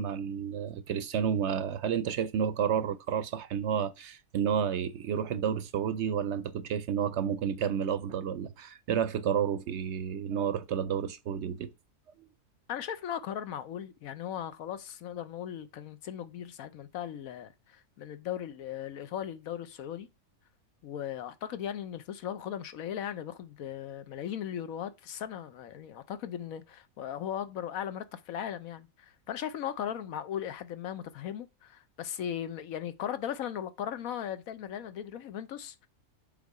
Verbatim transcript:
عن كريستيانو. ما هل انت شايف ان هو قرار قرار صح ان هو ان هو يروح الدوري السعودي، ولا انت كنت شايف ان هو كان ممكن يكمل افضل؟ ولا ايه رايك في قراره في ان هو يروح للدوري السعودي وكده؟ انا شايف ان هو قرار معقول. يعني هو خلاص نقدر نقول كان سنه كبير ساعه ما انتقل ال- من الدوري ال- الايطالي للدوري السعودي. واعتقد يعني ان الفلوس اللي هو بياخدها مش قليله، يعني بياخد آه، ملايين اليوروات في السنه. يعني اعتقد ان هو اكبر واعلى مرتب في العالم يعني. فانا شايف ان هو قرار معقول الى حد ما متفهمه. بس يعني القرار ده مثلا لو قرر ان هو ينتقل من ريال مدريد يروح يوفنتوس،